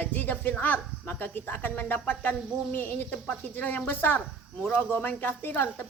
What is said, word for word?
Jida fil ard, maka kita akan mendapatkan bumi ini tempat hijrah yang besar. Muragoman kathiran, tempat